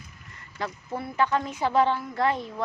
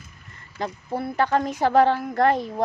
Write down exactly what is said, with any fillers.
Nagpunta kami sa barangay.